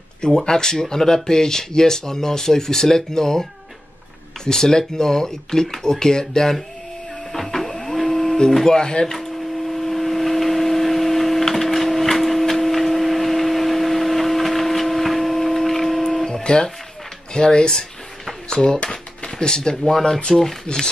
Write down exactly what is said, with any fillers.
it will ask you another page, yes or no. So if you select no, if you select no, you click OK, then it will go ahead. Okay, here it is. So this is the one and two. This is